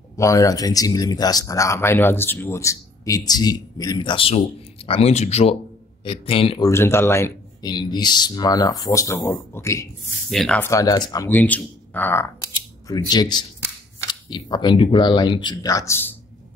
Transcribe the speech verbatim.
one hundred twenty millimeters, and our minor axis to be what? eighty millimeters. So I'm going to draw a thin horizontal line in this manner first of all. Okay, then after that I'm going to uh project a perpendicular line to that